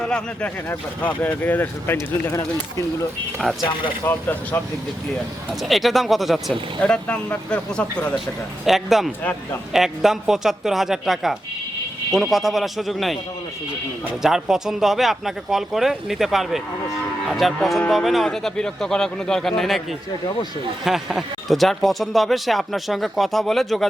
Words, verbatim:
আপনি দেখেন একবার দেখেন আপনি স্ক্রিনগুলো। আচ্ছা আমরা সব সব দিক দিয়ে ক্লিয়ার। আচ্ছা এটার দাম কত চাচ্ছেন? এটার দাম একবার পঁচাত্তর হাজার টাকা। একদম একদম একদম পঁচাত্তর হাজার টাকা, কোনো কথা বলার সুযোগ নাই। যার পছন্দ হবে আপনাকে কল করে নিতে পারবে, আর যার পছন্দ হবে না অযথা বিরক্ত করার কোনো দরকার নেই নাকি? অবশ্যই। তো যার পছন্দ হবে সে আপনার সঙ্গে কথা বলে যোগাযোগ